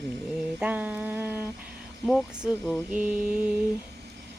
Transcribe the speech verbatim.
입니다. 목수고기